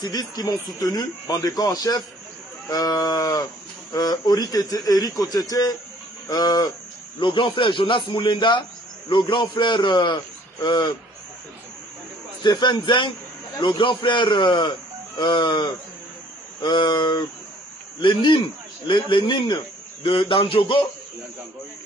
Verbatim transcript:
activistes qui m'ont soutenu, Bandeko en chef, euh, euh, Eric Otete, euh, le grand frère Jonas Moulenda, le grand frère euh, euh, Stéphane Zeng, le grand frère euh, euh, euh, Lénine, Lénine d'Andjogo.